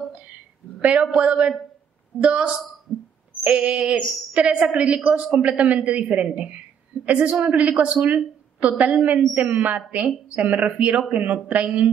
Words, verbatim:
pero puedo ver dos, eh, tres acrílicos completamente diferentes. Ese es un acrílico azul totalmente mate, o sea, me refiero que no trae ningún